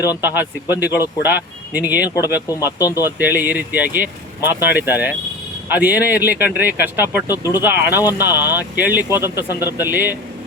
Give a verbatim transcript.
ಇರುವಂತಹ ಸಿಬ್ಬಂದಿಗಳು ಕೂಡ ನಿನಗೇನು ಕೊಡಬೇಕು ಮತ್ತೊಂದು ಅಂತೇಳಿ ಈ ರೀತಿಯಾಗಿ ಮಾತನಾಡಿದ್ದಾರೆ. ಅದೇನೇ ಇರಲಿ ಕಣ್ರಿ, ಕಷ್ಟಪಟ್ಟು ದುಡಿದ ಹಣವನ್ನು ಕೇಳಲಿಕ್ಕೆ ಹೋದಂಥ ಸಂದರ್ಭದಲ್ಲಿ